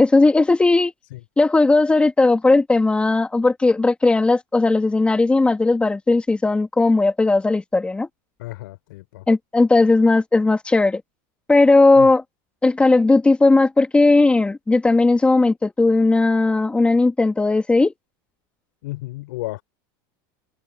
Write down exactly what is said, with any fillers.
Eso sí, eso sí, Sí. lo juego sobre todo por el tema, o porque recrean las, o sea, los escenarios y demás de los Battlefield sí son como muy apegados a la historia, ¿no? Ajá, tipo. En- entonces es más, es más chévere. Mm. Pero el Call of Duty fue más porque yo también en su momento tuve una, una Nintendo D S i Ujú, guau.